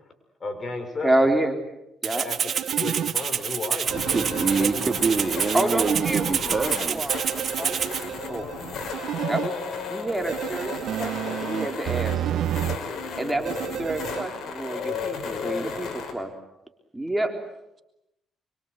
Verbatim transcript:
Uh, Gang seven. Hell yeah. Yeah. Who are you? He could be the enemy. Oh, no, he is. That was, he had a serious question he had to answer. And that was the third question. Where your people, where your people from? Yep.